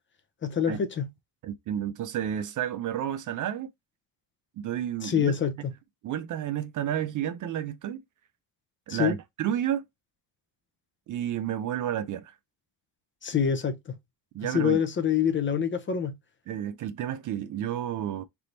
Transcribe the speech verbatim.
hasta la Ah, fecha. entiendo. Entonces saco, me robo esa nave, doy Sí, vueltas, exacto. vueltas en esta nave gigante en la que estoy, la Sí, destruyo y me vuelvo a la Tierra. sí, exacto. Ya, Así pero podrás sobrevivir, es la única forma. eh, es que el tema es que yo